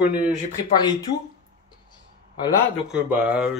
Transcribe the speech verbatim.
J'ai préparé tout. Voilà, donc euh, bah